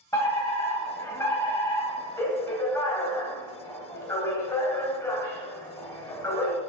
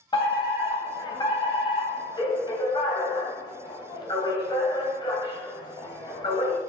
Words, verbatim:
This is a virus. Await further instructions. Await.